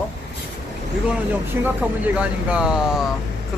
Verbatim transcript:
이거는 좀 심각한 문제가 아닌가.